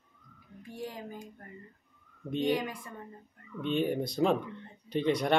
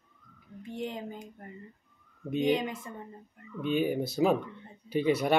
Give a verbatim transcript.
Be A M A करना be A M S मान be A M S मान ठीक है सर।